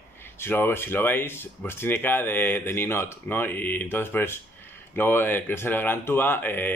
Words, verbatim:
si lo, si lo veis, pues tiene cara de, de ninot, ¿no? Y entonces pues luego, eh, que es el gran tuba, eh,